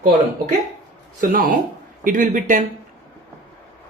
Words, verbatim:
column. Okay, so now it will be ten.